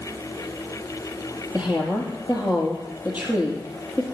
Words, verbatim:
The hammer, the hoe, the tree,